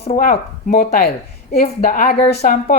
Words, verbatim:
throughout motile if the agar sample